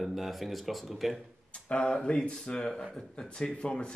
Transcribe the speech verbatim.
And uh, fingers crossed, a good game. Uh, Leeds, uh, a, a t former